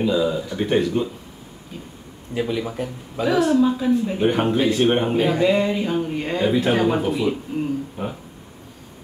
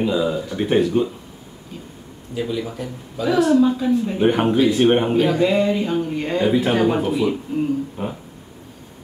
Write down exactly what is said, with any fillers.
Uh, appetite is good. Dia boleh makan bagus. Uh, makan very, very hungry. Is he very hungry? Yeah, very hungry. Every, Every time looking for food. Mm. Huh?